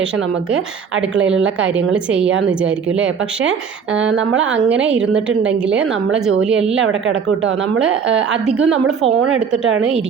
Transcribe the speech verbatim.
ശേഷം നമുക്ക് അടുക്കളയിലുള്ള കാര്യങ്ങൾ ചെയ്യാമെന്ന് വിചാരിക്കും അല്ലേ. പക്ഷേ നമ്മൾ അങ്ങനെ ഇരുന്നിട്ടുണ്ടെങ്കിൽ നമ്മളെ ജോലിയെല്ലാം അവിടെ കിടക്കും കേട്ടോ. നമ്മൾ അധികം നമ്മൾ ഫോൺ എടുത്തിട്ടാണ് ഇരിക്കുന്നത്.